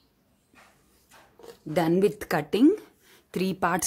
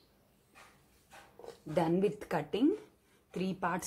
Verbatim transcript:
Done with cutting. Three parts